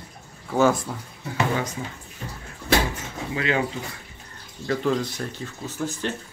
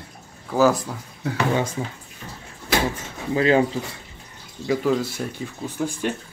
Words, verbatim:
Классно, классно. Вот, Марьям тут готовит всякие вкусности.